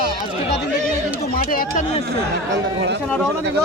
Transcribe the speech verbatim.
আজকে কিন্তু মাঠে একটা নিয়ে এসছে।